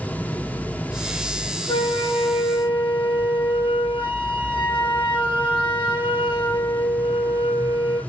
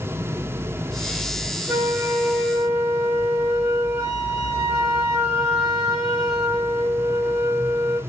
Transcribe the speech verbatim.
(no speech)